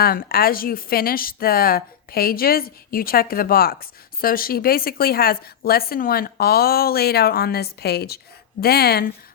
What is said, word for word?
Um, as you finish the pages, you check the box. So she basically has lesson one all laid out on this page. Then